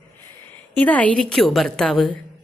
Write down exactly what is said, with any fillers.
ഇതായിരിക്കുമോ ഭർത്താവ്?